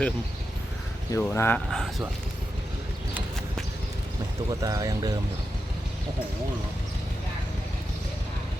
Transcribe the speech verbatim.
เดิมอยู่นะฮะส่วนตุ๊กตายังเดิมอยู่โอ้โห